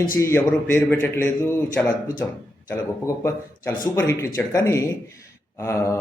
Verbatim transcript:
నుంచి ఎవరు పేరు పెట్టట్లేదు. చాలా అద్భుతం, చాలా గొప్ప గొప్ప చాలా సూపర్ హిట్లు ఇచ్చాడు. కానీ